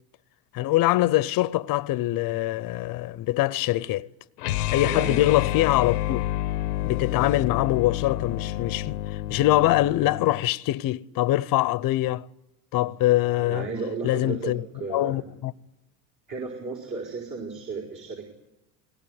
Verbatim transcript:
هنقول عامله زي الشرطه بتاعت ال بتاعت الشركات. اي حد بيغلط فيها على طول بتتعامل معاه مباشره، مش مش مش اللي هو بقى لا روح اشتكي، طب ارفع قضيه، طب انا آه، عايز اقول لازم ت... لحضرتك، آه، هنا في مصر اساسا الش- الشركات